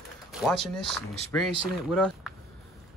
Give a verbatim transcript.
watching this and experiencing it with us.